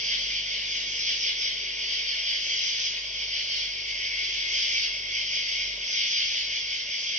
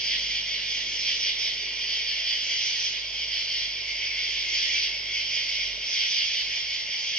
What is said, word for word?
(no speech)